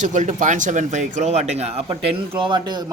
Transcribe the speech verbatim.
equal to zero point seven five kilowatt. அப்போ ten kilowatt